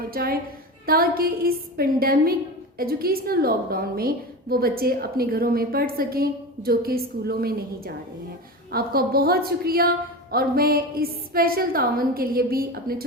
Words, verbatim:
जाए ताकि इस पेंडेमिक एजुकेशनल लॉकडाउन में वो बच्चे अपने घरों में पढ़ सकें जो कि स्कूलों में नहीं जा रहे हैं। आपका बहुत शुक्रिया और मैं इस स्पेशल तावन के लिए भी अपने